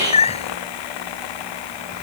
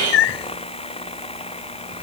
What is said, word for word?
(no speech)